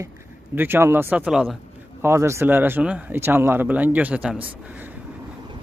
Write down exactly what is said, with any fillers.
dükanlar satıladi. Hozir sizlarga shuni ichanlari bilan ko'rsatamiz.